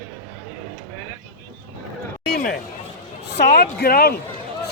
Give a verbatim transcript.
में सात ग्राउंड